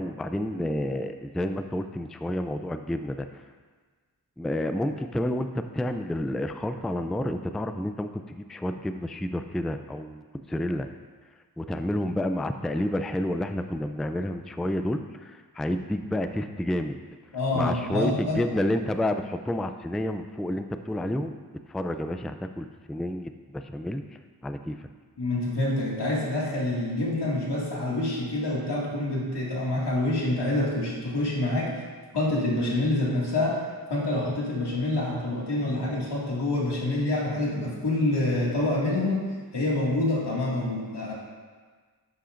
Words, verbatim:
وبعدين زي ما انت قلت من شويه موضوع الجبنه ده، ممكن كمان وانت بتعمل الخلطه على النار انت تعرف ان انت ممكن تجيب شويه جبنه شيدر كده او موتزاريلا وتعملهم بقى مع التقليبه الحلوه اللي احنا كنا بنعملها من شويه دول، هيديك بقى تيست جامد مع شويه الجبنه اللي انت بقى بتحطهم على الصينيه من فوق اللي انت بتقول عليهم. اتفرج يا باشا، هتاكل صينيه بشاميل على كيفك. انت فهمتك، انت عايز تدخل الجبنه مش بس على الوش كده وبتاع تكون بتقطع معاك على الوش، انت عايزها تخش تخش معاك في خلطه البشاميل ذات نفسها. فانت لو حطيت البشاميل على طبقتين ولا حاجه، الخلطه جوه البشاميل يعني حاجه تبقى في كل طبقه منهم هي موجوده وطعمها موجود. لا لا